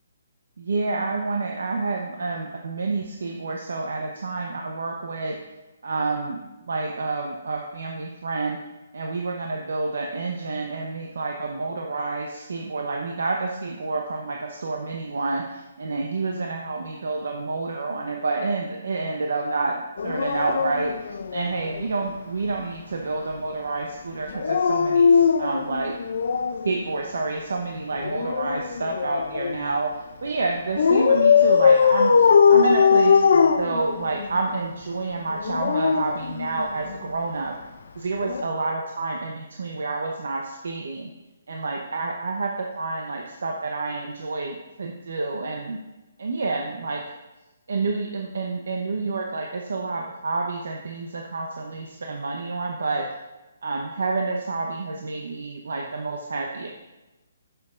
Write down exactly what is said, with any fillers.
Yeah, I wanted I had um a mini skateboard, so at a time I work with um like a, a family friend, and we were gonna build an engine and make like a motorized skateboard. Like we got the skateboard from like a store mini one, and then he was gonna help me build a motor on it, but it, end- it ended up not turning out right. And hey, we don't we don't need to build a motorized scooter because there's so many um like skateboard, sorry, so many like motorized stuff out there now. But yeah, the same with me too. Like I'm I'm in a place to feel like I'm enjoying my childhood hobby now as a grown up. Because there was a lot of time in between where I was not skating. And like I, I have to find like stuff that I enjoy to do, and and yeah, and like in New in, in, in New York, like it's a lot of hobbies and things to constantly spend money on, but um, having this hobby has made me like the most happy.